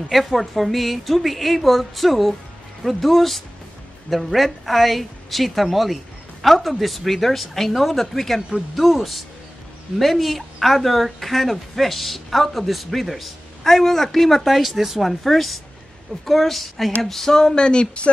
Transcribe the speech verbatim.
effort for me to be able to produce the red eye cheetah molly. Out of these breeders, I know that we can produce many other kind of fish out of these breeders. I will acclimatize this one first. Of course, I have so many